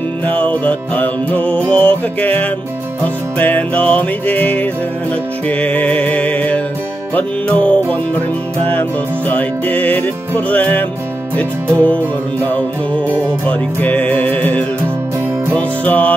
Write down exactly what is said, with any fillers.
Now that I'll no walk again, I'll spend all my days in a chair. But no one remembers I did it for them. It's over now, nobody cares. For